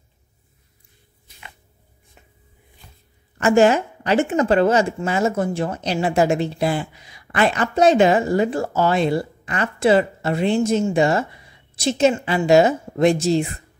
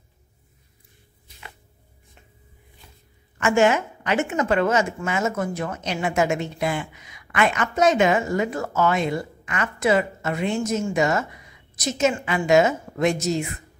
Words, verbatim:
அதை அடுக்கின பிறகு அதுக்கு மேலே கொஞ்சம் எண்ணெய் தடவிக்கிட்டேன். I applied a little oil after arranging the chicken and the veggies.